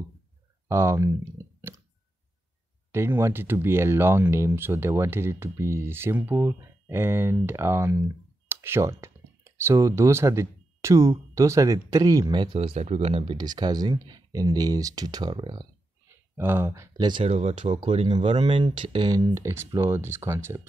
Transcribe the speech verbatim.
um they didn't want it to be a long name, so they wanted it to be simple and um short. So those are the two those are the three methods that we're going to be discussing in this tutorial. Uh let's head over to our coding environment and explore these concepts.